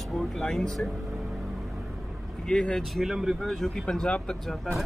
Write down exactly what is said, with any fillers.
Boat line से। ये है झेलम रिवर जो कि पंजाब तक जाता है।